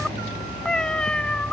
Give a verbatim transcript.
(no speech)